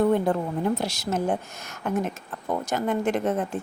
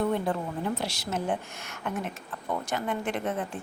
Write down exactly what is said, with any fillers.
എൻ്റെ റൂമിനും fresh smell അങ്ങനെയൊക്കെ. അപ്പോൾ ചന്ദനത്തിരിയൊക്കെ കത്തിച്ച്